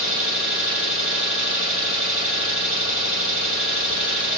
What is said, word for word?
(no speech)